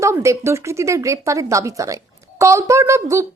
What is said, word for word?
দেব দুষ্কৃতীদের গ্রেপ্তারের দাবি জানায়। কল্পর্ণব গুপ্ত